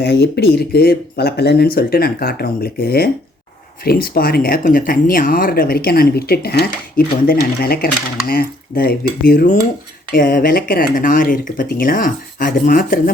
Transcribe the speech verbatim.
எப்படி இருக்குது பல பலன்னு சொல்லிட்டு நான் காட்டுறேன் உங்களுக்கு. ஃப்ரெண்ட்ஸ் பாருங்கள், கொஞ்சம் தண்ணி ஆறுற வரைக்கும் நான் விட்டுட்டேன். இப்போ வந்து நான் விளக்குறேன் பாருங்களேன். இந்த வெறும் விளக்குற அந்த நார் இருக்குது பார்த்தீங்களா, அது மாத்திரம்தான்